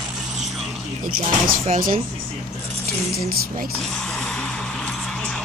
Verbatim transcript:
The guy is frozen. Turns into spikes.